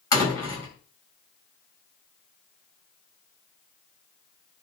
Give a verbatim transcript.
(no speech)